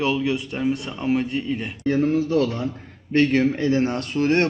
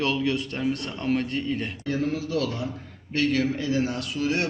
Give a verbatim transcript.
yol göstermesi amacı ile yanımızda olan Begüm, Elena, Sude ve